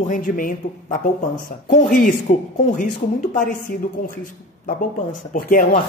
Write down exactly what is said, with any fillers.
o rendimento da poupança. Com risco, com risco muito parecido com o risco da poupança, porque é uma